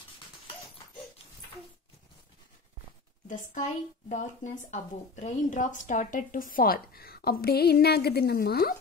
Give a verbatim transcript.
The sky darkness above. Raindrops started to fall. அப்படியே என்ன ஆகுது நம்ம